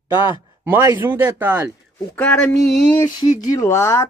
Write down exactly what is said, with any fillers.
tá? Mais um detalhe. O cara me enche de lata